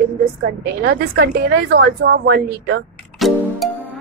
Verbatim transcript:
in this container. This container is also of one liter.